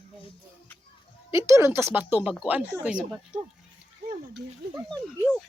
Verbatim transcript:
Dito lang tas bato magkuan. Kay na bato.